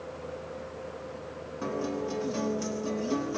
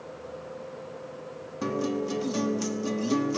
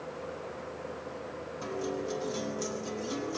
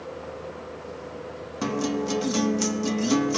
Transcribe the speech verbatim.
(no speech)